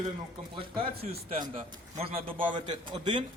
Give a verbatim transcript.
комплектацію стенда можна додати один